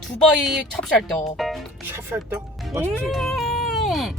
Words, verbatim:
두바이 찹쌀떡. 찹쌀떡? 맛있지? 음